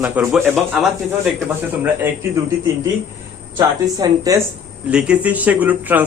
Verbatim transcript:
করব এবং আমার পিছনে দেখতে পাচ্ছ তোমরা একটি দুটি তিনটি চারটি সেন্টেন্স লিখেছি, সেগুলো